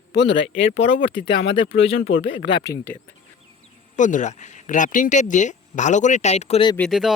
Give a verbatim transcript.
বন্ধুরা এর পরবর্তীতে আমাদের প্রয়োজন পড়বে গ্রাফটিং টেপ। বন্ধুরা গ্রাফটিং টেপ দিয়ে ভালো করে টাইট করে বেঁধে দেওয়া